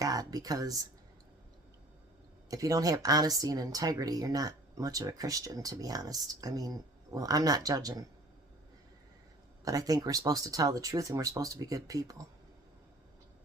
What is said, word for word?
God, because if you don't have honesty and integrity, you're not much of a Christian, to be honest. I mean, well, I'm not judging. But I think we're supposed to tell the truth and we're supposed to be good people.